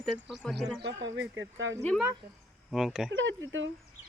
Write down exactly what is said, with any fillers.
पप्पा तिला पप्पा भेटतात मग काय तू